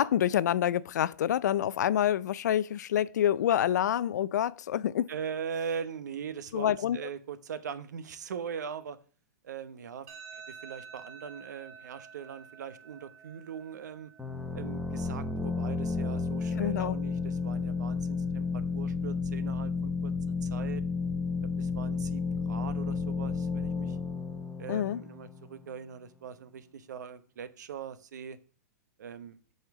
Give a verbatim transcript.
Daten durcheinander gebracht, oder? Dann auf einmal wahrscheinlich schlägt die Uhr Alarm: „Oh Gott." Äh, ne, das Zu war weit jetzt, runter? äh, Gott sei Dank nicht so, ja, aber, ähm, ja, hätte vielleicht bei anderen, äh, Herstellern vielleicht Unterkühlung, ähm, ähm, gesagt, wobei das ja so schnell auch Genau. nicht, das waren ja Wahnsinnstemperaturstürze innerhalb von kurzer Zeit. Ich glaube, das waren sieben Grad oder so was, wenn ich mich, ähm, Mhm. noch mal zurückerinnere. Das war so 'n richtiger, äh, Gletschersee. Ähm